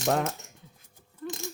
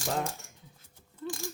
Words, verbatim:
Pak.